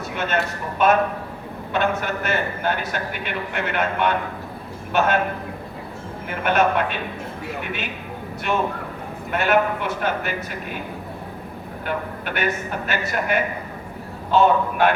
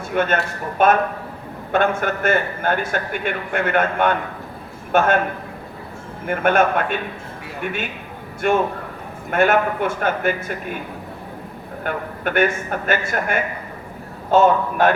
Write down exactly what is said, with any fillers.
शिवाजाक्ष भोपाल परम श्रद्धेय नारी शक्ति के रूप में विराजमान बहन निर्मला पाटिल दीदी, जो महिला प्रकोष्ठ अध्यक्ष की प्रदेश अध्यक्ष है और नारी